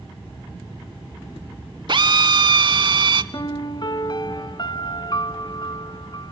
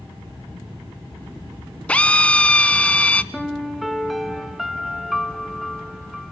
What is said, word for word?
(no speech)